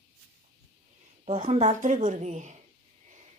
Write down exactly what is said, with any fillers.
Бурханд алдрыг өргөе.